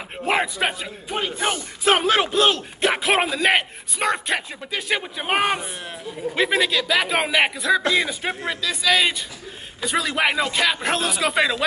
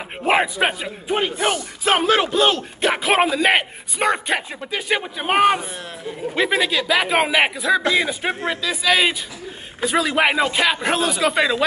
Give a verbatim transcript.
Word stretcher, twenty-two, some little blue got caught on the net, Smurf catcher, but this shit with your moms, we finna get back on that, cause her being a stripper at this age is really whack, no cap, and her looks gonna fade away.